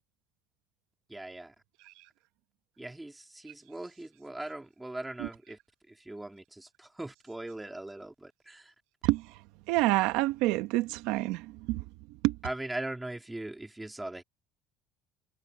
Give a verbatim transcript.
Yeah, yeah. Yeah, he's he's well he's well I don't well I don't know if if you want me to spo- spoil it a little, but Yeah, a bit. It's fine. I mean I don't know if you if you saw the